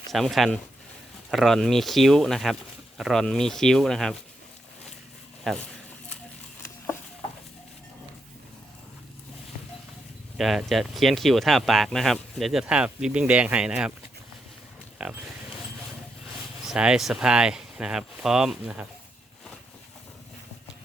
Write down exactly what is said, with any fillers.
สำคัญรอนมีคิ้วนะครับรอนมีคิ้วนะครับครับจะจะเขียนคิ้วท่าปากนะครับเดี๋ยวจะท่าริบบิ้งแดงให้นะครับครับสายสะพายนะครับพร้อมนะครับ